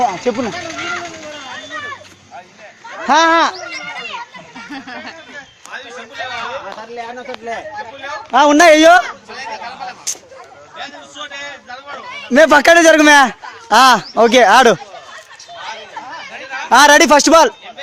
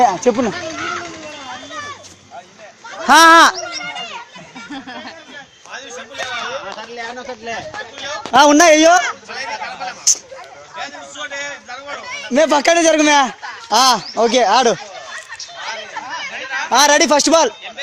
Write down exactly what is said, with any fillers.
చెప్పు. ఉన్నాయి అయ్యో మే పక్కనే జరుగుమే. ఓకే ఆడు రెడీ. First ball